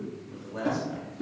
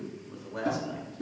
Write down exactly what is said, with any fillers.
was the last night.